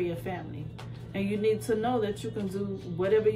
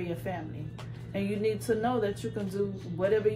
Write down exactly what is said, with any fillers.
your family. And you need to know that you can do whatever